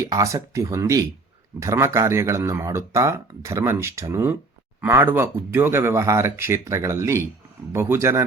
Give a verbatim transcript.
ಆಸಕ್ತಿ ಹೊಂದಿ ಧರ್ಮ ಕಾರ್ಯಗಳನ್ನು ಮಾಡುತ್ತಾ ಧರ್ಮನಿಷ್ಠನೂ ಮಾಡುವ ಉದ್ಯೋಗ ವ್ಯವಹಾರ ಕ್ಷೇತ್ರಗಳಲ್ಲಿ ಬಹುಜನ